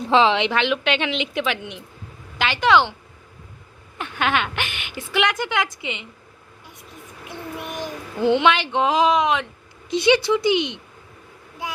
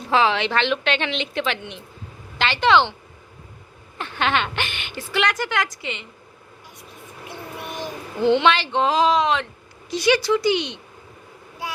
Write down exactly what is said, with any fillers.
হ্যাঁ এই ভাল্লুকটা এখানে লিখতে পারিনি, তাই তো? স্কুল আছে তো আজকে? ও মাই গড, কিসের ছুটি?